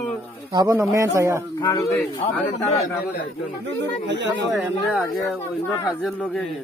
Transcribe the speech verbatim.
Apa namanya saya?